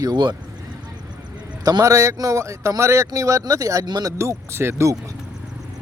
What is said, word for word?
હોય. તમારા એકનો તમારે એકની વાત નથી, આજ મને દુઃખ છે, દુઃખ.